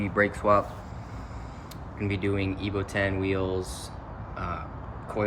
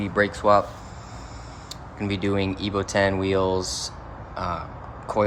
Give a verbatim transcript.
brake swap. Gonna be doing Evo ten wheels, uh, coil